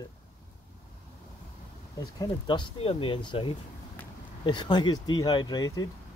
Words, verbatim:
It's kind of dusty on the inside. It's like it's dehydrated.